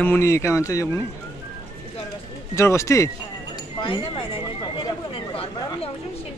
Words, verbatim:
मुनि कहाँ भन्छ यो मुनि जोरबस्ती